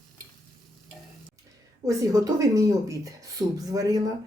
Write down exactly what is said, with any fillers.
Ось і готовий мій обід. Суп зварила,